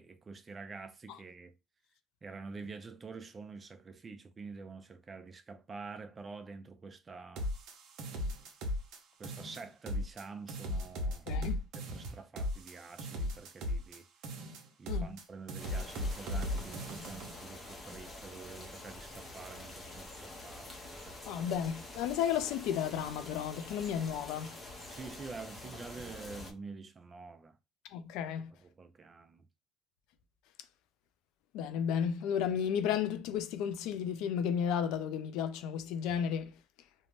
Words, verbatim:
e questi ragazzi che erano dei viaggiatori sono il sacrificio, quindi devono cercare di scappare, però dentro questa, questa setta, diciamo, sono sempre strafatti di acidi, perché li, li, li fanno prendere degli acidi pesanti, quindi devono cercare di scappare, non possono scappare. Ah, beh, mi sa che l'ho sentita la trama però, perché non mi è nuova. Sì, sì, era già del duemiladiciannove. Ok. Dopo qualche anno. Bene, bene. Allora mi, mi prendo tutti questi consigli di film che mi hai dato, dato che mi piacciono questi generi,